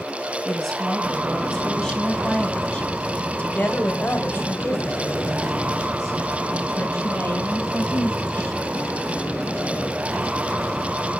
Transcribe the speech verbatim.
It is founded on its whole shared language, together with others from different languages, for Canadian and English.